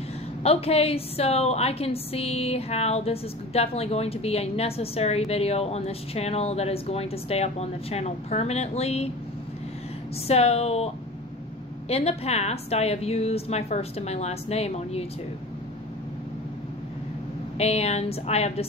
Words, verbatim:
Okay, so I can see how this is definitely going to be a necessary video on this channel that is going to stay up on the channel permanently. So in the past, I have used my first and my last name on YouTube. And I have decided